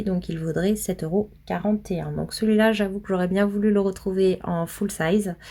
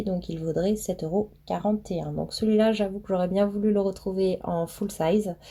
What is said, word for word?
donc il vaudrait sept euros quarante et un. Donc celui-là, j'avoue que j'aurais bien voulu le retrouver en full size.